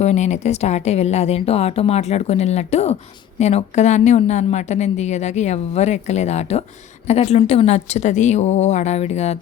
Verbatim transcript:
So నేనైతే start అయ్యి వెళ్ళా. అదేంటో ఆటో మాట్లాడుకొని వెళ్ళినట్టు నేను ఒక్కదాన్నే ఉన్నా అనమాట. నేను దిగేదాకా ఎవ్వరు ఎక్కలేదు ఆటో. నాకు అట్లుంటే నచ్చుతుంది. ఓ హడావిడిగా